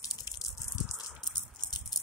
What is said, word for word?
(no speech)